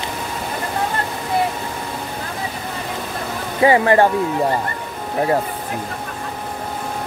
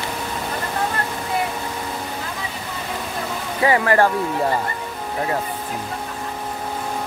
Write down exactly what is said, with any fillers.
Che meraviglia, ragazzi!